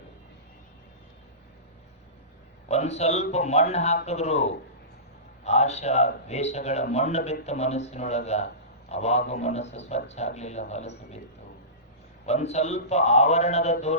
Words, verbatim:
ಒಂದ್ ಸ್ವಲ್ಪ ಮಣ್ಣು ಹಾಕಿದ್ರು ಆಶಾ ದ್ವೇಷಗಳ ಮಣ್ಣು ಬಿತ್ತ ಮನಸ್ಸಿನೊಳಗ, ಅವಾಗ ಮನಸ್ಸು ಸ್ವಚ್ಛ ಆಗ್ಲಿಲ್ಲ, ಹೊಲಸು ಬಿತ್ತು. ಒಂದ್ ಸ್ವಲ್ಪ ಆವರಣದ ದೋಷ